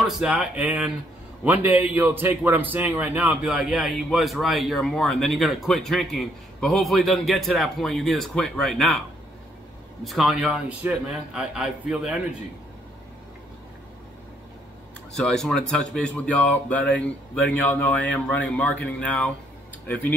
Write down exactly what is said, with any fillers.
notice that, and one day you'll take what I'm saying right now and be like, yeah, he was right, you're a moron. Then you're going to quit drinking. But hopefully it doesn't get to that point. You can just quit right now. I'm just calling you out on your shit, man. I, I feel the energy. So I just want to touch base with y'all, letting, letting y'all know I am running marketing now. If you need